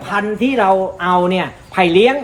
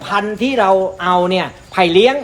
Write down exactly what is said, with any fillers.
พันธุ์ที่เราเอาเนี่ยไผ่เลี้ยง